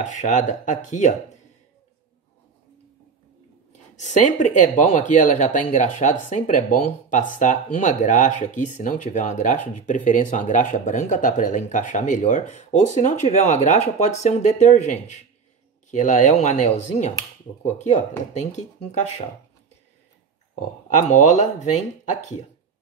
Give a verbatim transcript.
achada aqui, ó. Sempre é bom, aqui ela já está engraxada, sempre é bom passar uma graxa aqui, se não tiver uma graxa, de preferência uma graxa branca, tá? Para ela encaixar melhor. Ou se não tiver uma graxa, pode ser um detergente. Que ela é um anelzinho, ó. Colocou aqui, ó. Ela tem que encaixar. Ó, a mola vem aqui, ó.